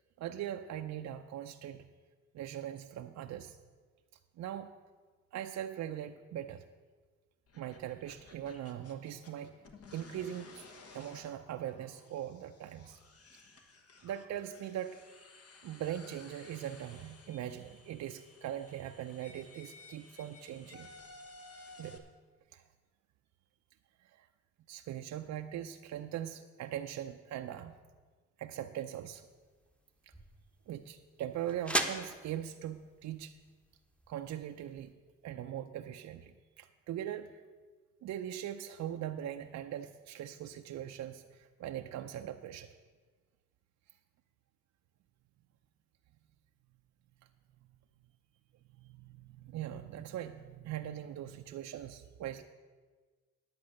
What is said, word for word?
Earlier, I need a constant reassurance from others. Now, I self regulate better. My therapist even uh, noticed my increasing emotional awareness all the times. That tells me that brain change isn't uh, imaginary. It is currently happening and it is keeps on changing. The spiritual practice strengthens attention and uh, acceptance also, which temporary outcomes aims to teach conjugatively and more efficiently. Together, they reshapes how the brain handles stressful situations when it comes under pressure. Yeah, that's why handling those situations wisely